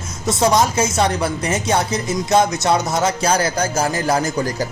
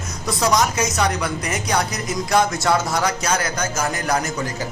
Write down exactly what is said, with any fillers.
तो सवाल कई सारे बनते हैं कि आखिर इनका विचारधारा क्या रहता है गाने लाने को लेकर।